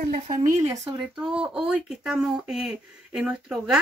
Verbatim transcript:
En la familia, sobre todo hoy que estamos eh, en nuestro hogar.